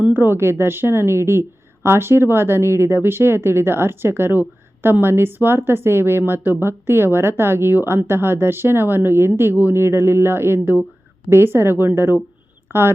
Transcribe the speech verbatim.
ಮುನ್ರೋಗೆ ದರ್ಶನ ನೀಡಿ ಆಶೀರ್ವಾದ ನೀಡಿದ ವಿಷಯ ತಿಳಿದ ಅರ್ಚಕರು ತಮ್ಮ ನಿಸ್ವಾರ್ಥ ಸೇವೆ ಮತ್ತು ಭಕ್ತಿಯ ಹೊರತಾಗಿಯೂ ಅಂತಹ ದರ್ಶನವನ್ನು ಎಂದಿಗೂ ನೀಡಲಿಲ್ಲ ಎಂದು ಬೇಸರಗೊಂಡರು. ಆ